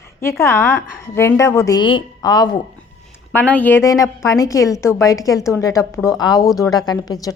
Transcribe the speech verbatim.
ఇక రెండవది ఆవు. మనం ఏదైనా పనికి వెళ్తూ బయటికి వెళ్తూ ఉండేటప్పుడు ఆవు దూడ కనిపించటం